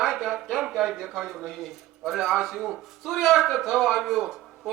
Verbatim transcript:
આ કેમ ક્યાંય દેખાયો નહીં? અરે આ શું? સૂર્યાસ્ત થવા આવ્યો.